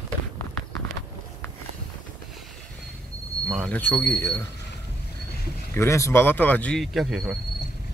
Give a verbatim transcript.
Mahalle çok iyi ya. Görüyor musun? Balatalar acı ilk yapıyor.